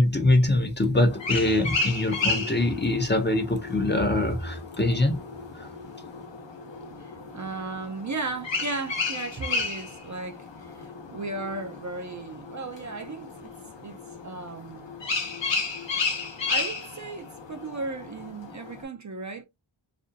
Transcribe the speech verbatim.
Me too, me too, me too. But um, in your country is a very popular pageant. Um, yeah, yeah, yeah. Actually, it is like we are very well. Yeah, I think it's it's, it's um, I would say it's popular in every country, right?